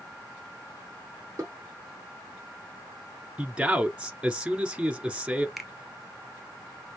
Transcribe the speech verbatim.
He doubts as soon as he is assailed.